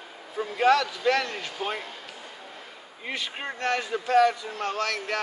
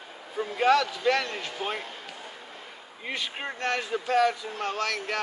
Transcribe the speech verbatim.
From God's vantage point, you scrutinize the paths in my lying down.